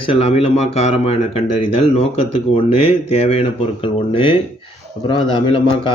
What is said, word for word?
கரைசல் அமிலமா காரமா என கண்டறிதல். நோக்கத்துக்கு ஒன்று, தேவையான பொருட்கள் ஒன்று, அப்புறம் அது அமிலமா